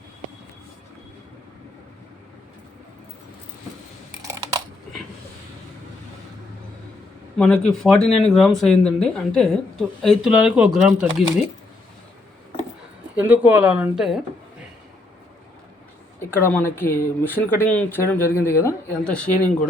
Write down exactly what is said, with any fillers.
మనకి forty nine grams అయిందండి. అంటే ఐదు తులాలకు ఒక గ్రామ్ తగ్గింది. ఎందుకు అలా అంటే ఇక్కడ మనకి మిషన్ కటింగ్ చేయడం జరిగింది కదా, ఇదంతా షేనింగ్ కూడా